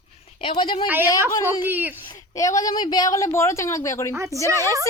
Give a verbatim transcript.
এগো যে মই বিয়া করি এগো যে মই বিয়া করলে বড় চেংড়াক বিয়া করিম যেন এসে